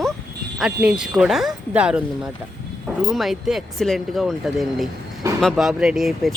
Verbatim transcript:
అట్నుంచి కూడా దారి ఉందన్నమాట. రూమ్ అయితే ఎక్సలెంట్గా ఉంటుందండి. మా బాబు రెడీ అయిపోయి